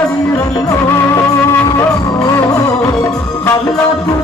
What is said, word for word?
వీరల్లో